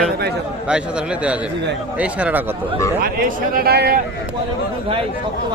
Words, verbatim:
বাইশ হাজার হলে দেওয়া যাবে। এই সারাটা কত?